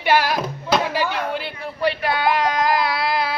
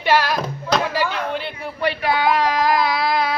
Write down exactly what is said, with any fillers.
ஊருக்கு போயிட்டா